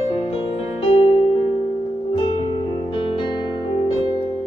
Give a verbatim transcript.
(no speech)